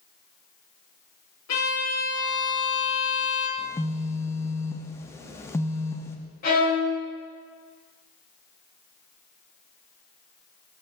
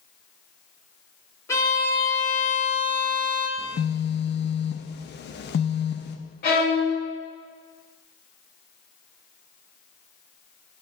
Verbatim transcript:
(no speech)